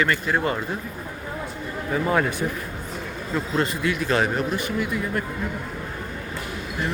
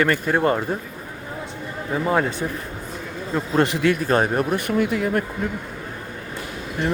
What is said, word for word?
yemekleri vardı. Ve maalesef yok, burası değildi galiba. Burası mıydı yemek kulübü?